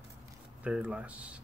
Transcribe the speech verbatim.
Very last.